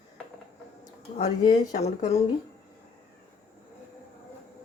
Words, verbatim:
और ये शामिल करूँगी।